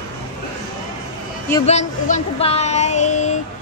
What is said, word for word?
You want, want to buy